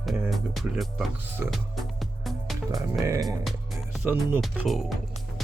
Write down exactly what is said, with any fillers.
네, 그 블랙박스, 그 다음에 썬루프,